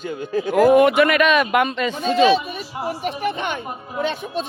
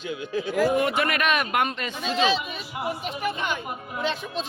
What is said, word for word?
ওর জন্য এটা বাম সুযোগ।